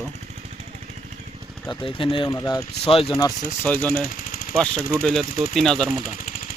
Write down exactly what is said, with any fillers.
তাতে এখানে ওনারা ছয় জন আসছে, ছয় জনে পাঁচশো রুট হইলে তো তিন হাজার মোটা